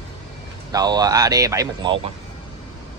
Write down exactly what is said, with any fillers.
Đầu a đê bảy một một mà.